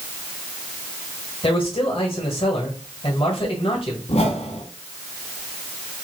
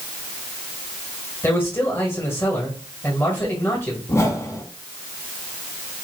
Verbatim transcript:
There was still ice in the cellar, and Marfa Ignatyevna